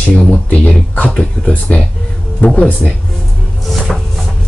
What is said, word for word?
自信を持って言えるかというとですね、僕はですね、